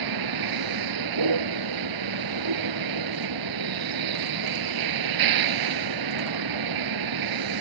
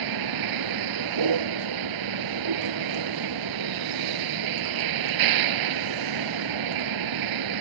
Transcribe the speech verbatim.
(no speech)